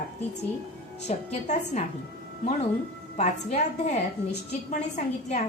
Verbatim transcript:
प्राप्तीची शक्यताच नाही। म्हणून पाचव्या अध्यायात निश्चितपणे सांगितले आहे